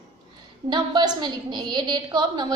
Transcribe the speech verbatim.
numbers में लिखने हैं, ये डेट को आप नंबर